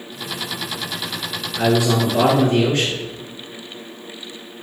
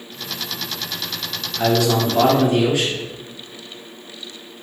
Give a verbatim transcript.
I was on the bottom of the ocean.